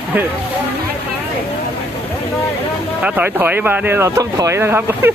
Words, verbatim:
ถ้าถอยถอยมาเนี่ยเราต้องถอยนะครับ